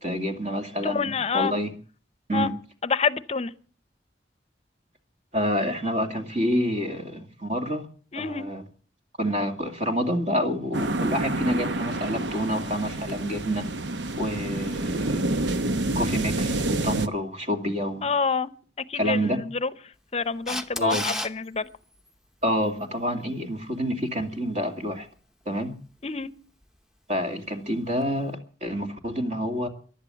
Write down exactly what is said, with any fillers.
جبنة مثلا، تونة، اه. والله. اه، مم. بحب التونة. آه، احنا بقى كان في ايه في مرة، مهم. آه كنا في رمضان بقى، وكل واحد فينا جاب خمس آلاف تونة وخمس آلاف جبنة وكوفي ميكس وتمر وشوبيا اه، اكيد والكلام ده. الظروف في رمضان بتبقى اصعب اه بالنسبة لكم. اه فطبعا ايه المفروض ان في كانتين بقى في الواحد. تمام. مهم. فالكانتين ده المفروض ان هو